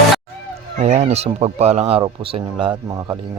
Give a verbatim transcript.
Ayan, isang pagpalang araw po sa inyo lahat mga kalinga.